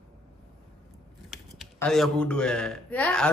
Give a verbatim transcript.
Ada yang kudu ya.